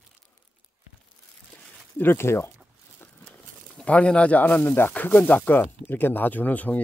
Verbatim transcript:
이렇게요. 발현하지 않았는데 크건 작건 이렇게 놔주는 송이